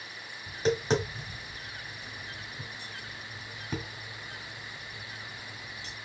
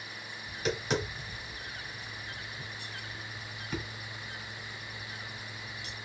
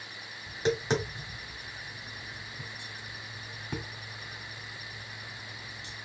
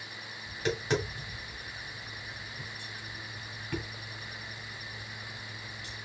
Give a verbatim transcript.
(no speech)